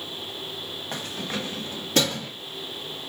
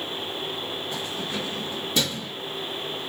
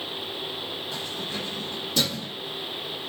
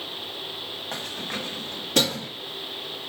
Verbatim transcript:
(no speech)